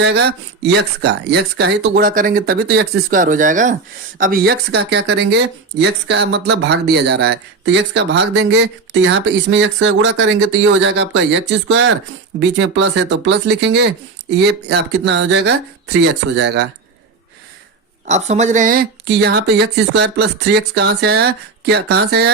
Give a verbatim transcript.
जाएगा यक्स का, यक्स का ही तो गुणा करेंगे तभी तो यक्स स्क्वायर हो जाएगा। अब यक्स का क्या करेंगे, यक्स का मतलब भाग दिया जा रहा है तो यक्स का भाग देंगे तो यहाँ पे इसमें यक्स का गुणा करेंगे तो ये हो जाएगा आपका यक्स स्क्वायर, बीच में प्लस है तो प्लस लिखेंगे, ये आप कितना हो जाएगा थ्री एक्स हो जाएगा। आप समझ रहे हैं कि यहाँ पे x square plus three x कहाँ से आया, क्या कहाँ से आया